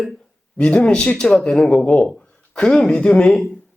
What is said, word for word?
믿음이 실제가 되는 거고, 그 믿음이